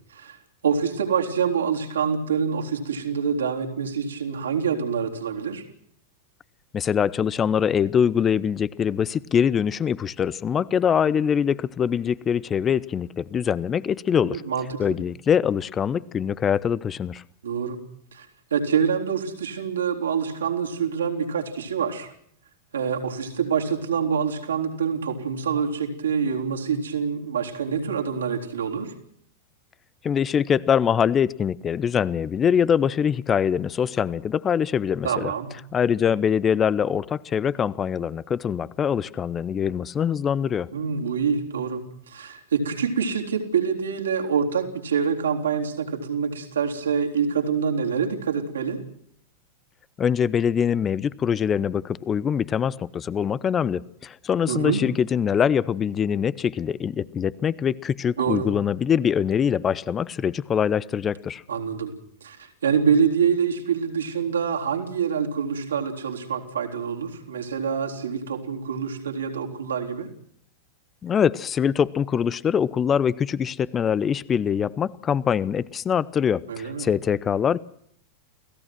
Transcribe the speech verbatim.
Ofiste başlayan bu alışkanlıkların ofis dışında da devam etmesi için hangi adımlar atılabilir? Mesela çalışanlara evde uygulayabilecekleri basit geri dönüşüm ipuçları sunmak ya da aileleriyle katılabilecekleri çevre etkinlikleri düzenlemek etkili olur. Mantıklı. Böylelikle alışkanlık günlük hayata da taşınır. Doğru. Ya çevremde ofis dışında bu alışkanlığı sürdüren birkaç kişi var. Ee, ofiste başlatılan bu alışkanlıkların toplumsal ölçekte yayılması için başka ne tür adımlar etkili olur? Şimdi şirketler mahalle etkinlikleri düzenleyebilir ya da başarı hikayelerini sosyal medyada paylaşabilir mesela. Tamam. Ayrıca belediyelerle ortak çevre kampanyalarına katılmak da alışkanlığın yayılmasını hızlandırıyor. Hmm, bu iyi, doğru. E, küçük bir şirket belediye ile ortak bir çevre kampanyasına katılmak isterse ilk adımda nelere dikkat etmeli? Önce belediyenin mevcut projelerine bakıp uygun bir temas noktası bulmak önemli. Hı Sonrasında hı. şirketin neler yapabileceğini net şekilde ilet- iletmek ve küçük, Doğru. uygulanabilir bir öneriyle başlamak süreci kolaylaştıracaktır. Anladım. Yani belediye ile işbirliği dışında hangi yerel kuruluşlarla çalışmak faydalı olur? Mesela sivil toplum kuruluşları ya da okullar gibi. Evet, sivil toplum kuruluşları, okullar ve küçük işletmelerle işbirliği yapmak kampanyanın etkisini arttırıyor. Öyle mi? S T K'lar